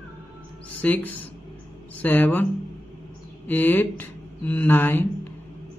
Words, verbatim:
six seven eight nine